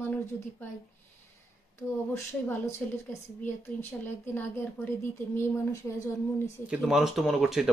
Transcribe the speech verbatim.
মানুষ যদি পাই তো অবশ্যই ভালো ছেলের কাছে বিয়ে, তো ইনশাআল্লাহ একদিন আগে আর পরে দিতে, মেয়ে মানুষ হয়ে জন্ম নিছে কিন্তু মানুষ তো মনে করছে